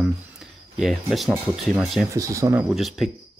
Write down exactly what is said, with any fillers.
Um, yeah, let's not put too much emphasis on it. We'll just pick